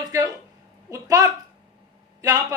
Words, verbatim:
उसके उत्पाद यहाँ पर